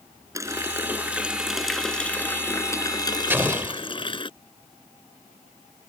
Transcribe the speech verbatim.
(no speech)